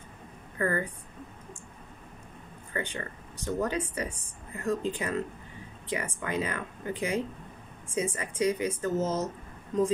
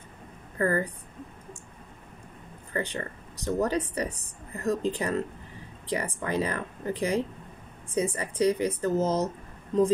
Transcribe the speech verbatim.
earth pressure. So what is this? I hope you can guess by now, okay? Since active is the wall moving